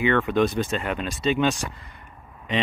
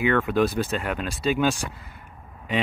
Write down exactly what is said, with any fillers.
here for those of us that have an astigmas.